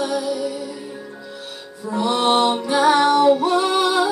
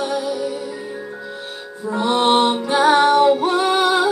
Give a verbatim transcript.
From now on.